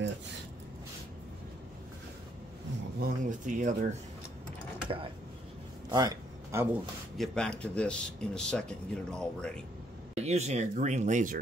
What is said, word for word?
along with the other guy. All right, I will get back to this in a second and get it all ready. Using a green laser,